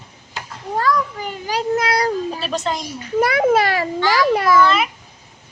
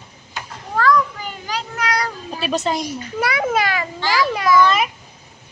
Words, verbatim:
Wow, favorite namin. Ate, basahin mo. Nam, nam, nam, nam.